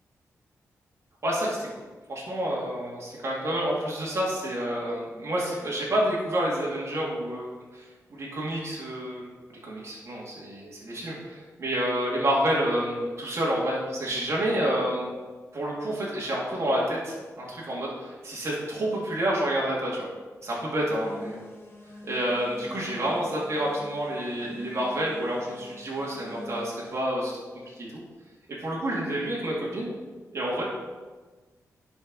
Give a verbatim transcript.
Ouais, ça c'était cool. Franchement, heu, c'est quand même pas mal. En plus de ça, c'est, heu, moi c'est j'ai pas découvert les Avengers ou, heu, ou les comics, heu, les comics, non, c'est c'est des films, mais, heu, les Marvel, heu, tout seul en vrai. C'est que j'ai jamais, heu, pour le coup, en fait, j'ai un peu dans la tête un truc en mode: «Si c'est trop populaire, je regarderai pas», tu vois? C'est un peu bête, hein, mais et heu, du coup, j'ai vraiment zappé rapidement les les Marvel ou alors je me suis dit: «Ouais, ça ne m'intéresserait pas, heu, c'est trop compliqué et tout» et pour le coup, je les avais vus avec ma copine et en vrai